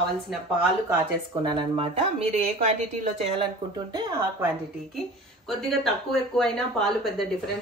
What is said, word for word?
కావాల్సిన పాలు కాచేసుకున్నాను అన్నమాట. మీరు ఏ క్వాంటిటీలో చేయాలనుకుంటుంటే ఆ క్వాంటిటీకి కొద్దిగా తక్కువ ఎక్కువ అయినా పాలు పెద్ద డిఫరెన్స్